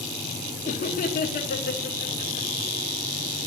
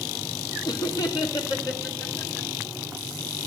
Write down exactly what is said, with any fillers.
(no speech)